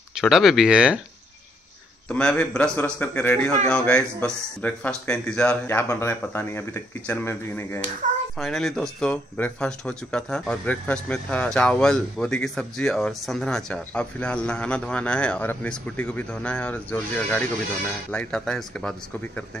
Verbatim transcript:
छोटा बेबी है। तो मैं अभी ब्रश व्रश करके रेडी हो गया हूँ गाइस, बस ब्रेकफास्ट का इंतजार है। क्या बन रहा है पता नहीं, अभी तक किचन में भी नहीं गए हैं। फाइनली दोस्तों ब्रेकफास्ट हो चुका था और ब्रेकफास्ट में था चावल, बोदी की सब्जी और संधना अचार। अब फिलहाल नहाना धोना है और अपनी स्कूटी को भी धोना है और जॉर्जिया गाड़ी को भी धोना है। लाइट आता है उसके बाद उसको भी करते हैं।